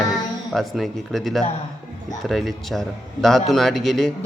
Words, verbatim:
पाच नाही की इकडे दिला, इथं राहिले चार. दहातून आठ गेले